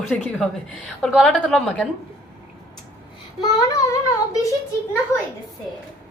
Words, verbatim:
ওটা কিভাবে? ওর গলাটা তো লম্বা কেন? মা না ও না বেশি চিকনা হয়ে গেছে।